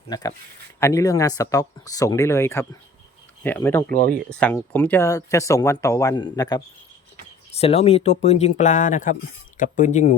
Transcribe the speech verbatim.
นะครับอันนี้เรื่องงานสต็อกส่งได้เลยครับเนี่ยไม่ต้องกลัวสั่งผมจะจะส่งวันต่อวันนะครับเสร็จแล้วมีตัวปืนยิงปลานะครับกับปืนยิงหนู